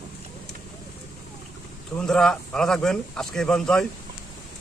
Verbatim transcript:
বন্ধুরা ভালো থাকবেন, আজকে এই পর্যন্তই।